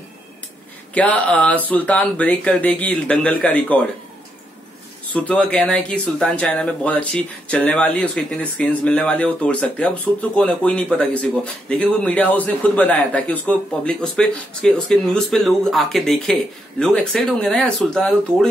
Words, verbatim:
क्या आ, सुल्तान ब्रेक कर देगी दंगल का रिकॉर्ड? सूत्रों का कहना है कि सुल्तान चाइना में बहुत अच्छी चलने वाली है, उसको इतनी स्क्रीन मिलने वाली है, वो तोड़ सकते हैं। अब सूत्र कौन है कोई नहीं पता किसी को, लेकिन वो मीडिया हाउस ने खुद बनाया था कि उसको पब्लिक उस पे उसके उसके न्यूज पे लोग आके देखे, लोग एक्साइट होंगे ना यार, सुल्तान अगर तोड़